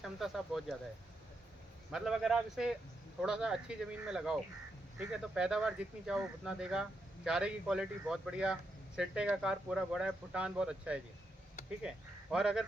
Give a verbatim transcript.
क्षमता साहब बहुत ज़्यादा है। मतलब अगर आप इसे थोड़ा सा अच्छी ज़मीन में लगाओ, ठीक है, तो पैदावार जितनी चाहो उतना देगा। चारे की क्वालिटी बहुत बढ़िया, सिट्टे का कार पूरा बड़ा है, फुटान बहुत अच्छा है जी, ठीक है। और अगर